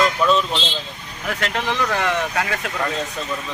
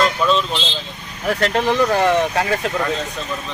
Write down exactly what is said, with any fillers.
ಬಡವರಿಗೆ ಒಳ್ಳೆಯದಾಗುತ್ತೆ. ಅದೇ ಸೆಂಟ್ರಲಲ್ಲೂ ಕಾಂಗ್ರೆಸ್ ಬರಬೇಕು.